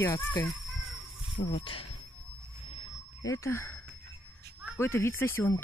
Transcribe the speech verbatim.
азиатская. Вот. Это какой-то вид сосенки.